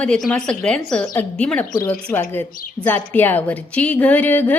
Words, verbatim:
मध्ये तुम्हा सगळ्यांचं अगदी मनपूर्वक स्वागत. जात्यावरची घर घर